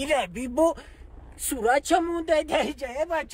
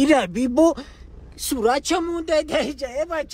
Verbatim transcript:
रे बीबो सूरज चमूंदा दे जाए